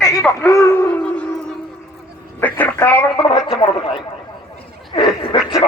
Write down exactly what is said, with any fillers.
এই বাবু দেখছেন কার মতন হচ্ছে মনে হয় দেখছেন